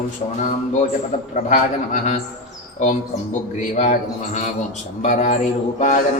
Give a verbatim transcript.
ओम सोनाम्बोजपदप्रभाय नमः। ओम कंबुग्रीवाय नमः। ओम शंबरारिरूपाय नमः।